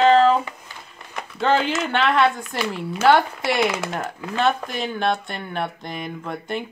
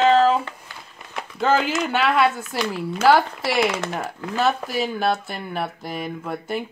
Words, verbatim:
Girl, girl, you did not have to send me nothing, nothing, nothing, nothing. But thank